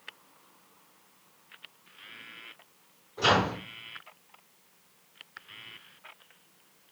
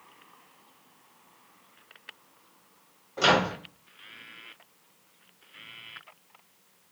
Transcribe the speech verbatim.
(no speech)